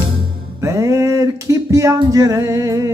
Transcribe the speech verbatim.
per chi piangere